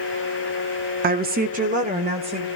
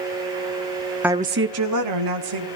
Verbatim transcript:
I received your letter announcing